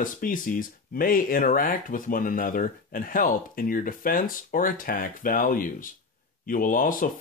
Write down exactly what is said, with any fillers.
species may interact with one another and help in your defense or attack values. You will also